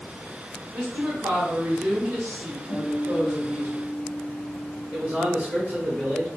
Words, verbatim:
Mister McCarver resumed his seat at the close of the meeting. It was on the skirts of the village